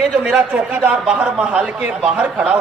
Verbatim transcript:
जो मेरा चौकीदार बाहर महल के बाहर खड़ा